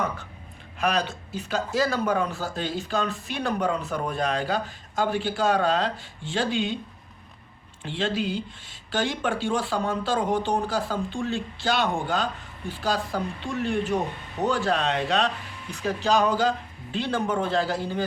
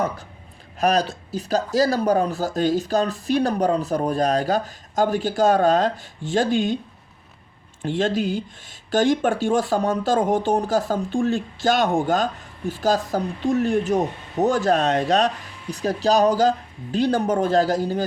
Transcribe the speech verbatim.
हाँ, तो इसका ए नंबर आंसर, इसका सी नंबर आंसर हो जाएगा। अब देखिए कह रहा है यदि यदि कई प्रतिरोध समांतर हो तो उनका समतुल्य क्या होगा, तो इसका समतुल्य जो हो जाएगा इसका क्या होगा, डी नंबर हो जाएगा। इनमें